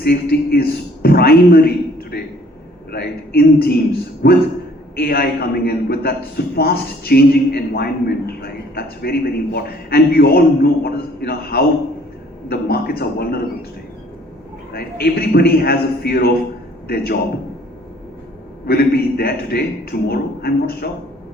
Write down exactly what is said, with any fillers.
Safety is primary today, right, in teams. With A I coming in, with that fast changing environment, right, that's very, very important. And we all know what is, you know, how the markets are vulnerable today, right? Everybody has a fear of their job. Will it be there today, tomorrow? I'm not sure.